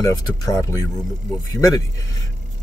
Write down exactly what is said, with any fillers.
enough to properly remove humidity.